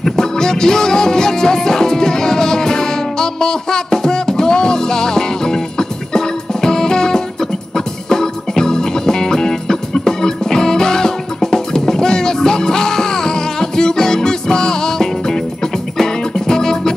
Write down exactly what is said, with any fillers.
If you don't get yourself together, I'm gonna have to trip your line. Well, baby, sometimes you make me smile.